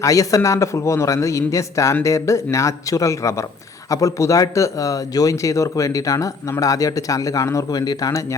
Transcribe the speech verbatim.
I S N ആറിൻ്റെ full form എന്ന് പറയുന്നത് ഇന്ത്യൻ സ്റ്റാൻഡേർഡ് നാച്ചുറൽ റബ്ബർ. അപ്പോൾ പുതുതായിട്ട് ജോയിൻ ചെയ്തവർക്ക് വേണ്ടിയിട്ടാണ്, നമ്മുടെ ആദ്യമായിട്ട് ചാനൽ കാണുന്നവർക്ക് വേണ്ടിയിട്ടാണ് ഞാൻ